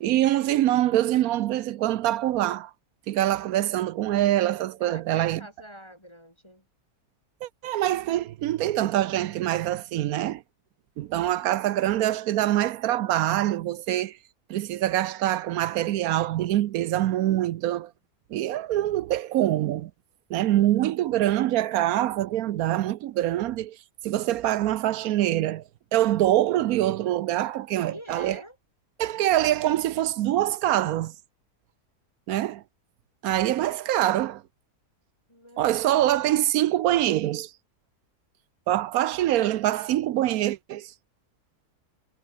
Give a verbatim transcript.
E uns irmãos, meus irmãos, de vez em quando, tá por lá. Fica lá conversando com ela, essas coisas, Ah, até ela não é ir. casa grande. É, mas tem- não tem tanta gente mais assim, né? Então, a casa grande eu acho que dá mais trabalho, você precisa gastar com material de limpeza muito, e ah, não, não tem como, né? Muito grande a casa de andar, muito grande. Se você paga uma faxineira, é o dobro de outro lugar, porque E ali é, é, é porque ali é como se fosse duas casas, né? Aí é mais caro. Olha, meu só lá tem Deus. cinco banheiros. Para a faxineira limpar cinco banheiros,